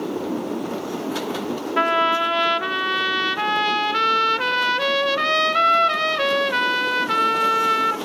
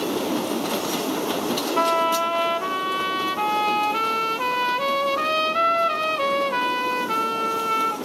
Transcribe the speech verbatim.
(no speech)